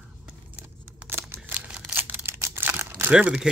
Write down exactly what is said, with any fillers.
Whatever the case